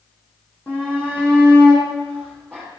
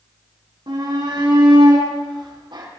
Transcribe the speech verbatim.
(no speech)